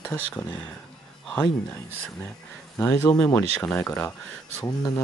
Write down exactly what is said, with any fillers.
確かね入んないんですよね。内蔵メモリしかないからそんな